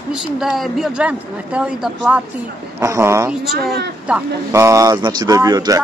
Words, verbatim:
Mislim da je bio džentlmen, hteo i da plati piće, tako. A, znači da je bio džek.